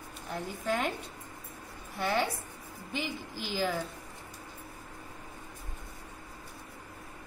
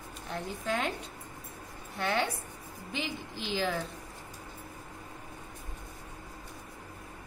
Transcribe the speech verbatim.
Elephant has big ear.